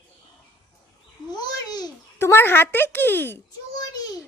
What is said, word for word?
তোমার হাতে কি?